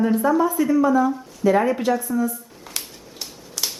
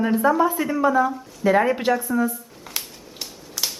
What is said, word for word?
Planlarınızdan bahsedin bana. Neler yapacaksınız?